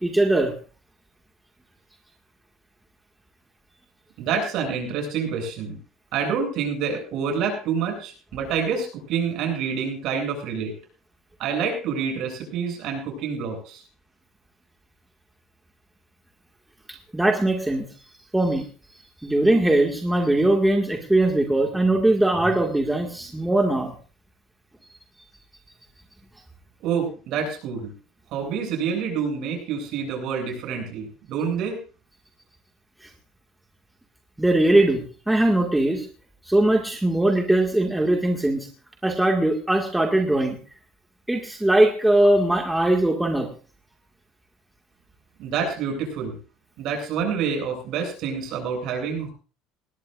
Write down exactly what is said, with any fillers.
each other? That's an interesting question. I don't think they overlap too much, but I guess cooking and reading kind of relate. I like to read recipes and cooking blogs. That makes sense for me. During Hales, my video games experience because I noticed the art of designs more now. Oh, that's cool. Hobbies really do make you see the world differently, don't they? They really do. I have noticed so much more details in everything since I started I started drawing. It's like uh, my eyes open up. That's beautiful. That's one way of best things about having